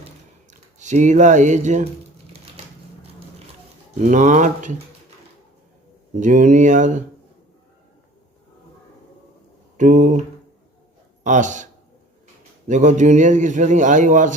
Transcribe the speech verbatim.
Sheila is not junior to us. देखो junior की spelling I was